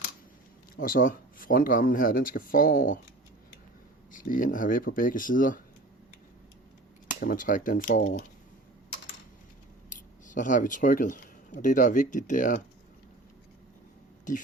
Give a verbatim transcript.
Og så frontrammen her, den skal forover. Så lige ind og have ved på begge sider. Kan man trække den forover. Så har vi trykket. Og det der er vigtigt, det er de